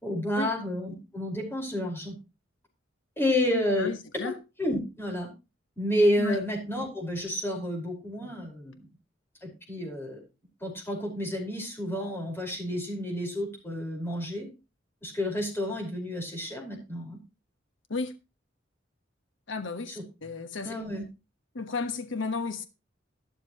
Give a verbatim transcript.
Au Oui. bar, heu, on on en dépense de l'argent et Ah, heu, c'est bien. voilà. Mais heu, Ouais. maintenant, bon, bah, je sors, heu, beaucoup moins, heu et puis, heu, quand je rencontre mes amis, souvent, on va chez les unes et les autres, heu, manger parce que le restaurant est devenu assez cher maintenant, hein. Oui. Ah bah, oui, Sur c'est ça c'est ah ouais. le problème, c'est que maintenant, oui, c